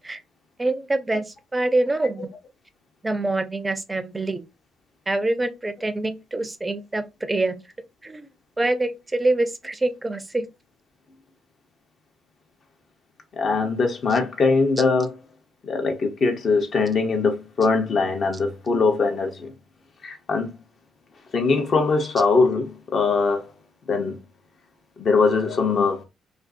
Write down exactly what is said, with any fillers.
And the best part, you know, the morning assembly. Everyone pretending to sing the prayer while actually whispering gossip. And the smart kind, uh, they're like kids uh, standing in the front line and the full of energy and singing from a soul. Uh, then there was uh, some. Uh,